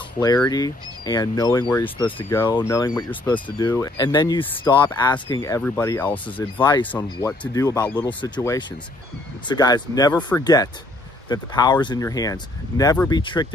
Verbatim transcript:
clarity and knowing where you're supposed to go, knowing what you're supposed to do. And then you stop asking everybody else's advice on what to do about little situations. So guys, never forget that the power's in your hands. Never be tricked